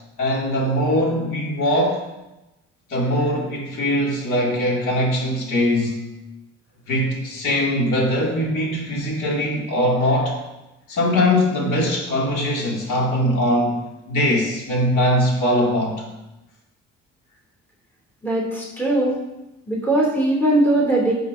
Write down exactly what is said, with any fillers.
And the more we walk, the more it feels like a connection stays with same whether we meet physically or not. Sometimes the best conversations happen on days when plans fall apart. That's true, because even though the